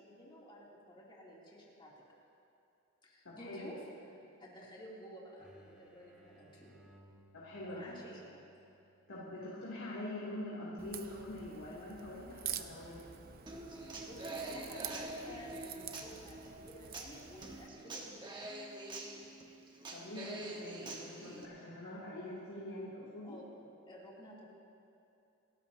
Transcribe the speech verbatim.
هنا وقاعده بتتفرجي على الشاشه بتاعتك. طب دي حلو. ضيوف هتدخليهم جوه بقى وتتبالي فيها اكل. طب حلو ما حدش يدخل. طب تقترحي عليا ايه لون الانتريه تكون ايه والوان فواتح اه الركنه هتبقى